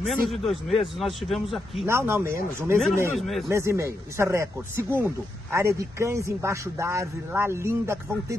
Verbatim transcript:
Menos Se... de dois meses nós estivemos aqui. Não, não, menos. Um mês menos e meio. Dois meses. Um mês e meio. Isso é recorde. Segundo, área de cães embaixo da árvore lá linda que vão ter